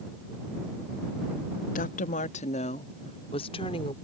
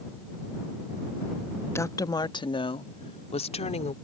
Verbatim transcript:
Doctor Martineau was turning